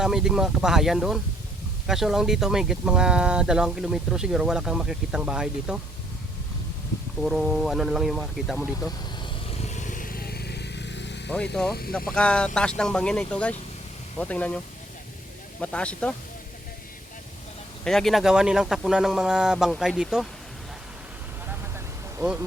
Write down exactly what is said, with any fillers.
Kami ding mga kabahayan doon. Kaso lang dito may higit mga dalawang kilometro siguro wala kang makikitang bahay dito. Puro ano na lang yung makikita mo dito. Oh, ito, napakataas ng bangin na ito, guys. Oh, tingnan nyo. Mataas ito. Kaya ginagawa nilang tapunan ng mga bangkay dito. Oh,